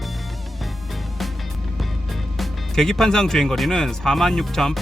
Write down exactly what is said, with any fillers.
계기판상 주행거리는 사만 육천